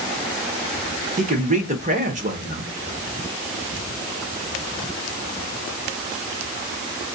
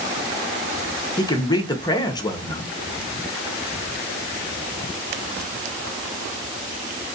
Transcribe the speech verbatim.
He can read the prayers well enough.